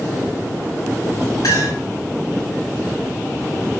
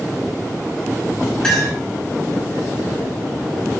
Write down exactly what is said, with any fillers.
(no speech)